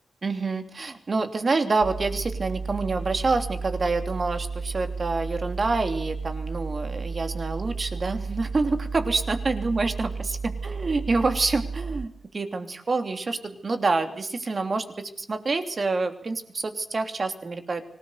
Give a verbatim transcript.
Мгм. Ну, ты знаешь, да, вот я действительно никому не обращалась никогда. Я думала, что всё это ерунда и там, ну, э, я знаю лучше, да. Ну, как обычно думаешь, да, про себя. И, в общем, какие там психологи, еще что-то. Ну да, действительно, может быть, посмотреть. Э, в принципе, в соцсетях часто мелькают